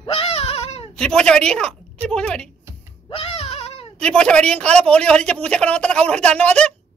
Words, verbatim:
Ci පෝෂ වැඩියෙන් හා ci පෝෂ වැඩි ci පෝෂ වැඩියෙන් කාලා පොලියෝ හරි ci පූෂේ කරනවත්තර කවුරු හරි දන්නවද